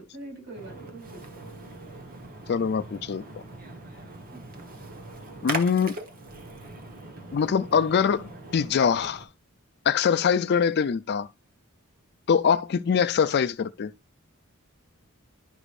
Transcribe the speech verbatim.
चलो मैं पूछ देता हूँ। मतलब अगर पिज्जा एक्सरसाइज करने ते मिलता तो आप कितनी एक्सरसाइज करते?